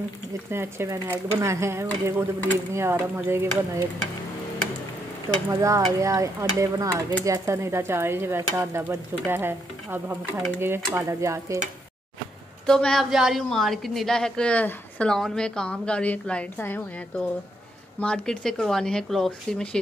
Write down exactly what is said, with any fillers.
इतने अच्छे मैंने एग बनाए हैं, मुझे खुद बिलीव नहीं आ रहा मज़े के बनाए। तो मज़ा आ गया अंडे बना के, जैसा नहीं था चाय वैसा अंडा बन चुका है। अब हम खाएंगे पार्लर जाके। तो मैं अब जा रही हूँ मार्केट। नीला है सैलून में काम कर रही है, क्लाइंट्स आए हुए हैं तो मार्केट से करवानी है क्लॉथ्स की मशीन।